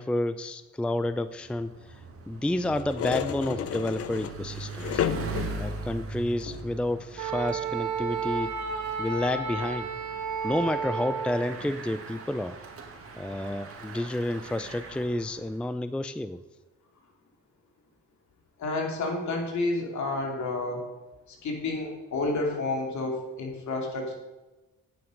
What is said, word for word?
networks, cloud adoption. These are the backbone of developer ecosystems. Uh, countries without fast connectivity will lag behind, no matter how talented their people are. Uh, digital infrastructure is uh, non-negotiable. And some countries are uh, skipping older forms of infrastructure